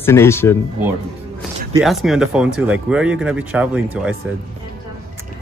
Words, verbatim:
Destination. World. They asked me on the phone too, like, where are you gonna be traveling to? I said,